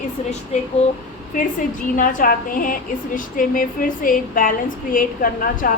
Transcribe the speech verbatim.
इस रिश्ते को फिर से जीना चाहते हैं, इस रिश्ते में फिर से एक बैलेंस क्रिएट करना चाहते